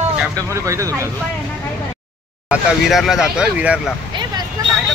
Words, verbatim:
Captain मध्ये पाहिजे. आता विरारला जातोय. विरारला